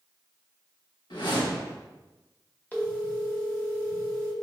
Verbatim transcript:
(no speech)